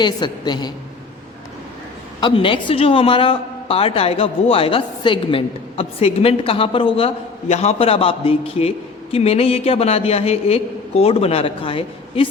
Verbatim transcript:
ले सकते हैं। अब नेक्स्ट जो हमारा पार्ट आएगा वो आएगा सेगमेंट। अब सेगमेंट कहाँ पर होगा, यहाँ पर अब आप देखिए कि मैंने ये क्या बना दिया है, एक कोड बना रखा है। इस